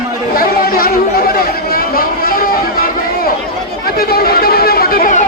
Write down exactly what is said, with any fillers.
ಮಾಡಿ